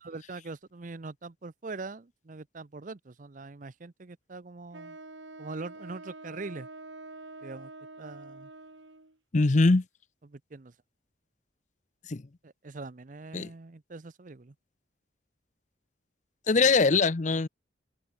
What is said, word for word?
Las personas que no son- no están por fuera, sino que están por dentro, son la misma gente que está como, como en en otros carriles, digamos, que está Ujú, convirtiéndose. sí. E- Esa también Eh, es intensa esa película. Tendría que verla, no,